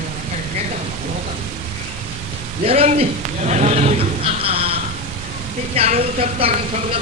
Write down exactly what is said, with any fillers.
जन्म दी चारों सप्ताह की